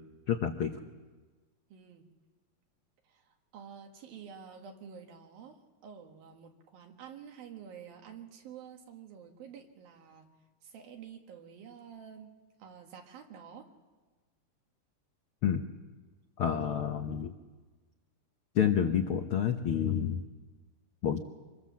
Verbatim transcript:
rất là tuyệt. Ừm. Ờ, chị ờ, gặp người đó ở ờ, một quán ăn, hai người ờ, ăn trưa xong rồi quyết định là sẽ đi tới ờ, ờ, rạp hát đó. Ừ. Ờ, trên đường đi bộ tới thì bọn